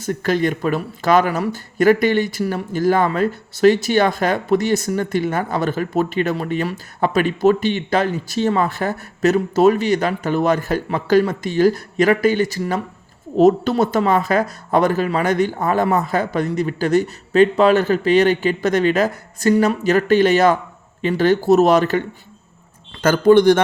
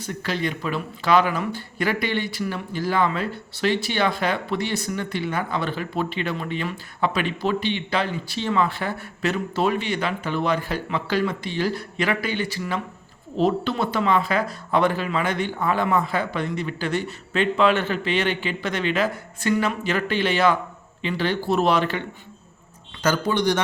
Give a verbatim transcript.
சிக்கல் ஏற்படும். காரணம், இரட்டை இலை சின்னம் இல்லாமல் சுயேட்சையாக புதிய சின்னத்தில்தான் அவர்கள் போட்டியிட முடியும். அப்படி போட்டியிட்டால் நிச்சயமாக பெரும் தோல்வியை தான் தழுவார்கள். மக்கள் மத்தியில் இரட்டை இலை சின்னம் ஒட்டுமொத்தமாக அவர்கள் மனதில் ஆழமாக பதிந்துவிட்டது. வேட்பாளர்கள் பெயரை கேட்பதை விட சின்னம் இரட்டை இலையா என்று கூறுவார்கள். தற்பொழுதுதான்